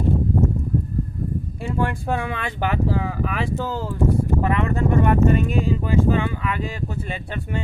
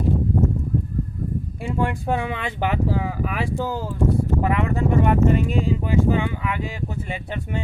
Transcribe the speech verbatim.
इन points पर हम आज बात आज तो परावर्तन पर बात करेंगे। इन पॉइंट्स पर हम आगे कुछ लेक्चर्स में